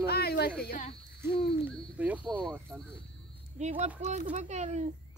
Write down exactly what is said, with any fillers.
Ah, igual que yo. Pero yo puedo bastante. Yo igual puedo, creo que el